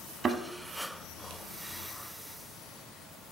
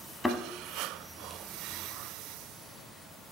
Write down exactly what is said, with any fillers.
(no speech)